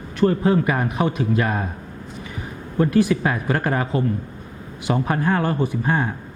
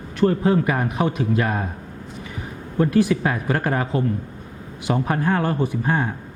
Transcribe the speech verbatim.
ช่วยเพิ่มการเข้าถึงยาวันที่สิบแปดกรกฎาคมสองพันห้าร้อยหกสิบห้า